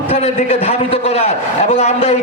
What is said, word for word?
উত্থানের দিকে ধাবিত করার এবং আমরা